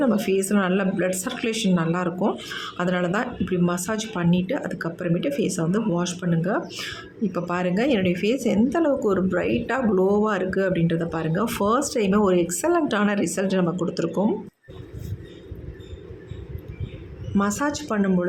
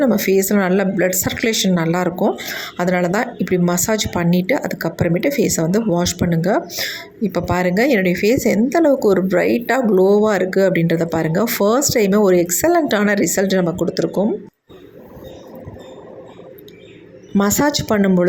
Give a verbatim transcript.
நம்ம ஃபேஸில் நல்லா ப்ளட் சர்க்குலேஷன் நல்லாயிருக்கும். அதனால தான் இப்படி மசாஜ் பண்ணிவிட்டு அதுக்கப்புறமேட்டு ஃபேஸை வந்து வாஷ் பண்ணுங்கள். இப்போ பாருங்கள் என்னுடைய ஃபேஸ் எந்த அளவுக்கு ஒரு ப்ரைட்டாக க்ளோவாக இருக்குது அப்படின்றத பாருங்கள். ஃபர்ஸ்ட் டைமே ஒரு எக்ஸலண்ட்டான ரிசல்ட் நம்ம கொடுத்துருக்கோம். மசாஜ் பண்ணும்பொழுது